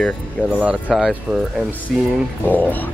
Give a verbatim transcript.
Here, got a lot of ties for emceeing. Oh.